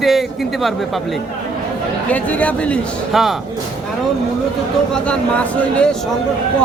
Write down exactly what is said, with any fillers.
কিনতে পারবে public. KG ইলিশ হ্যাঁ, কারণ মূলত তো বাজার মাছ হইলে সংকট